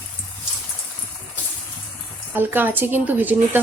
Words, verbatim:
হালকা আঁচে কিন্তু ভেজে নিতে